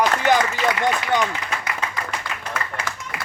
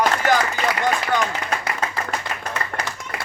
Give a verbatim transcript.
ਹਜ਼ਾਰ ਰੁਪਇਆ ਫਸਟ ਰਾਮ